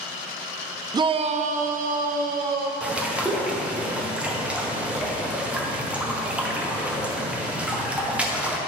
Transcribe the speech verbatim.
(no speech)